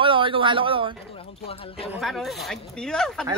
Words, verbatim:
Lỗi rồi, tôi hai lỗi rồi. Không thua, hai phát thôi. Anh tí nữa.